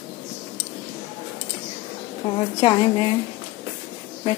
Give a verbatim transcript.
और चाय में मैं